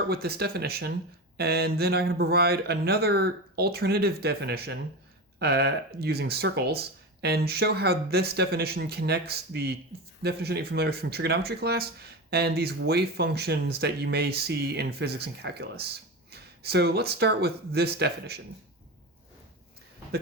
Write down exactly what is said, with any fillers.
with this definition, and then I'm going to provide another alternative definition uh, using circles, and show how this definition connects the definition you're familiar with from trigonometry class and these wave functions that you may see in physics and calculus. So let's start with this definition. The